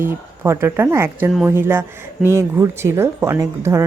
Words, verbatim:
এই ফটোটা না একজন মহিলা নিয়ে ঘুরছিল, অনেক ধরনের